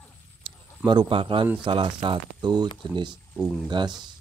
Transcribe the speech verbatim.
merupakan salah satu jenis unggas